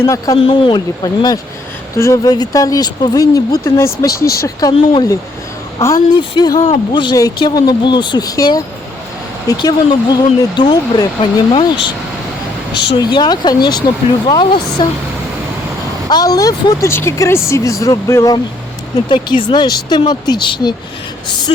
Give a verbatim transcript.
На канолі, розумієш? Тож в Італії ж повинні бути найсмачніші канолі. А ніфіга, Боже, яке воно було сухе, яке воно було недобре, розумієш? Що я, звісно, плювалася, але фоточки красиві зробила. Не такі, знаєш, тематичні.